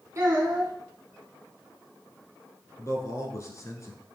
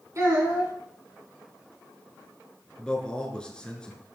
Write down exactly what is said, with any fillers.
Above all was the sense of